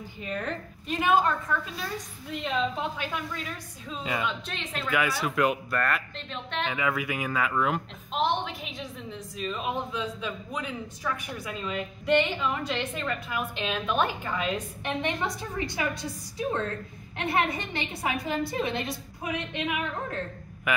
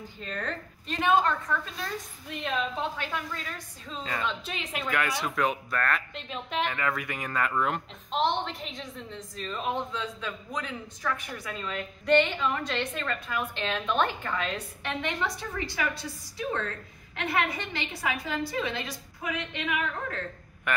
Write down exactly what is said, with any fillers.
here. You know, our carpenters, the uh, ball python breeders, who yeah. uh, J S A the guys who built that. They built that. And everything in that room. And all the cages in the zoo, all of the, the wooden structures anyway. They own J S A Reptiles and the Light Guys, and they must have reached out to Stuart and had him make a sign for them too, and they just put it in our order.